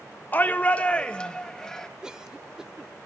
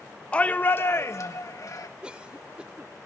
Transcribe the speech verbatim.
Are you ready?